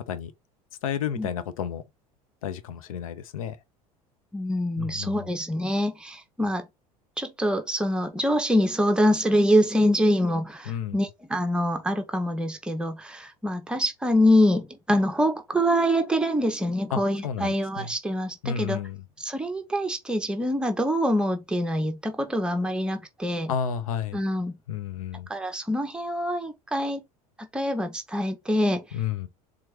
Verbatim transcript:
方に伝えるみうん。たいなことも大事かもしれないですね。うーん、うんうん。そうですね。まあ、ちょっとその上司に相談する優先順位もうん。ね、あの、あるかもですけど、まあ、確かに、あの、報告は入れてるんですよね。こあ、ういうそうなんで対応はすね。してます。うんうだけど、ん。それに対して自分がどう思うっていうのは言ったことがあんまりなくて、ああ、はい。うん。うんうん。だからその辺を一回、例えば伝えてうん。